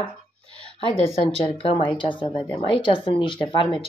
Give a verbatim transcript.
Haideți să încercăm aici să vedem. Aici sunt niște farmece